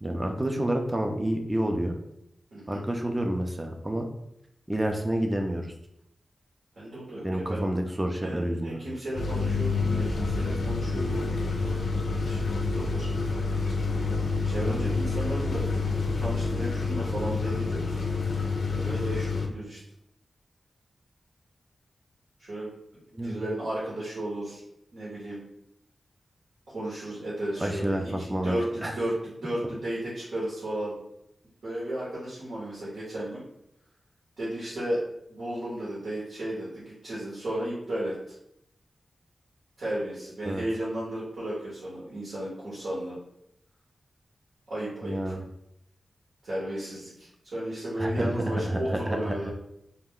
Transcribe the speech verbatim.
Yani arkadaş olarak tamam iyi, iyi oluyor. Arkadaş oluyorum mesela ama ilerisine gidemiyoruz. Ben doktor. Benim kafamdaki ben, soru şeyleri yüzünden. Kimseyle konuşuyorum, kimseyle konuşuyorum. Çevremdeki insanlarla tanıştığım şununla falan değil. Böyle yaşıyoruz işte. Şöyle birilerinin arkadaşı olur, ne bileyim, konuşuruz, ederiz. Ayşeler, Fatmalar. Dörtlü, dörtlü, dörtlü date'e çıkarız falan. Böyle bir arkadaşım var mesela geçen gün. Dedi işte buldum dedi, date şey dedi, gideceğiz dedi. Sonra iptal etti. Terbiyesiz. Beni evet. heyecanlandırıp bırakıyor sonra insanın kursağında. Ayıp ayıp. Yani. Terbiyesizlik. Sonra işte böyle yalnız başına oturdu böyle.